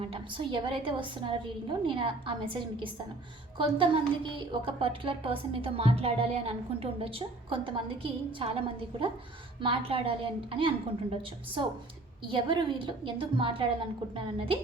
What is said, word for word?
అంటాం. సో ఎవరైతే వస్తున్నారో రీడింగ్లో నేను ఆ మెసేజ్ మీకు ఇస్తాను. కొంతమందికి ఒక పర్టికులర్ పర్సన్ మీతో మాట్లాడాలి అని అనుకుంటూ ఉండొచ్చు, కొంతమందికి చాలామంది కూడా మాట్లాడాలి అని అని అనుకుంటుండొచ్చు. సో ఎవరు వీళ్ళు, ఎందుకు మాట్లాడాలనుకుంటున్నారు అన్నది